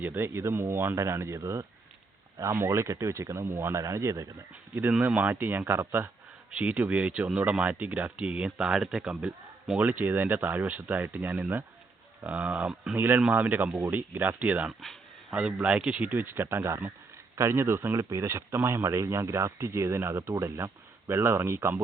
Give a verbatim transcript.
ചെയ്തത്. ഇത് മൂവാണ്ടനാണ് ചെയ്തത്. ആ മുകളിൽ കെട്ടി വെച്ചേക്കുന്നത് മൂവാണ്ടനാണ് ചെയ്തേക്കുന്നത്. ഇതിന്ന് മാറ്റി ഞാൻ കറുത്ത ഷീറ്റ് ഉപയോഗിച്ച് ഒന്നുകൂടെ മാറ്റി ഗ്രാഫ്റ്റ് ചെയ്യുകയും താഴത്തെ കമ്പിൽ മുകളിൽ ചെയ്തതിൻ്റെ താഴ്വശത്തായിട്ട് ഞാൻ ഇന്ന് നീലൻ മാവിൻ്റെ കമ്പ് കൂടി ഗ്രാഫ്റ്റ് ചെയ്തതാണ്. അത് ബ്ലാക്ക് ഷീറ്റ് വെച്ച് കെട്ടാൻ കാരണം കഴിഞ്ഞ ദിവസങ്ങളിൽ പെയ്ത ശക്തമായ മഴയിൽ ഞാൻ ഗ്രാഫ്റ്റ് ചെയ്തതിനകത്തൂടെ എല്ലാം വെള്ളം ഇറങ്ങി ഈ കമ്പ്